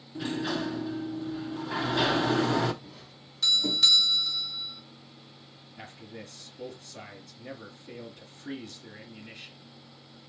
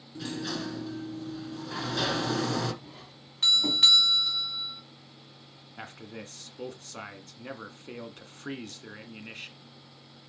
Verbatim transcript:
After this, both sides never failed to freeze their ammunition.